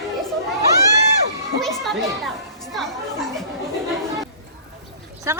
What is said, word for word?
Yes, okay. Ah! Wait, stop it now. Stop. Saan